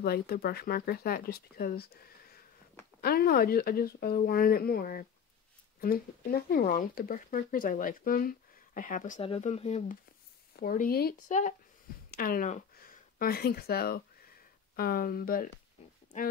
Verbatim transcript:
like the brush marker set just because I don't know, I just I just I wanted it more. And there's nothing wrong with the brush markers. I like them. I have a set of them. I have forty-eight set. I don't know. I think so. Um, but